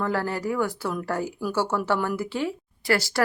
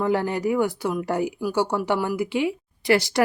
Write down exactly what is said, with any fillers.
అనేది వస్తూ ఉంటాయి. ఇంకో కొంతమందికి చెస్ట్